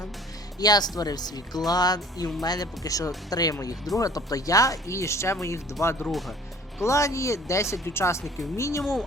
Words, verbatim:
Я створив свій клан, і в мене поки що три моїх друга, тобто я і ще моїх два друга. В клані десять учасників мінімум,